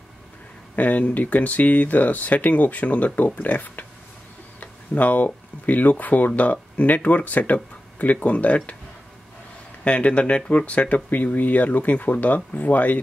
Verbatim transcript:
and you can see the setting option on the top left. Now we look for the network setup, click on that, and in the network setup we, we are looking for the Y